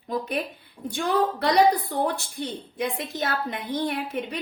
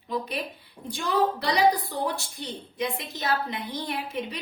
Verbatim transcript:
Okay. जो गलत सोच थी, जैसे कि आप नहीं है फिर भी